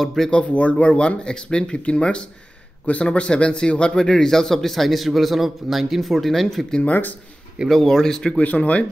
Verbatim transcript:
Outbreak of World War One. Explain. fifteen marks. Question number seven C. What were the results of the Chinese Revolution of nineteen forty-nine? fifteen marks. Ebra world history question hoy.